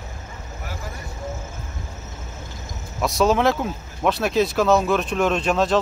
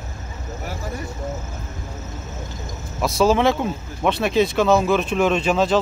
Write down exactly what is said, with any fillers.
Assalamu alaikum. Машина Кейс каналының көрүүчүлөрү жана